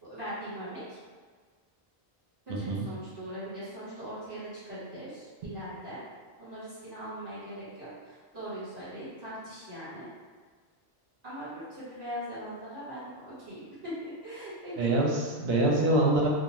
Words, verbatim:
Bu verdiğim örnek Hı kötü bir hı. sonuç doğurabilir. Sonuçta ortaya da çıkabilir ileride. Bunun riskini almamaya gerek yok. Doğruyu söyleyin, tartış yani. Ama öbür türlü beyaz yalanlara ben okeyim. Peki. Beyaz beyaz yalanlara